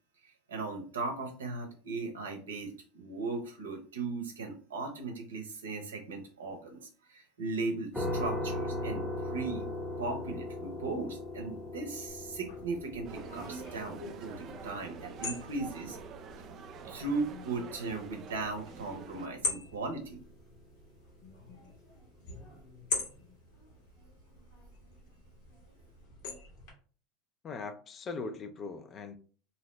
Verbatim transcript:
And on top of that, A I based workflow tools can automatically se- segment organs, label structures, and pre populate reports. And this significantly cuts down reporting time and increases throughput uh, without compromising quality. No, absolutely, bro. And